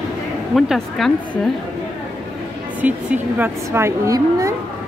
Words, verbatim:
Und das Ganze zieht sich über zwei Ebenen.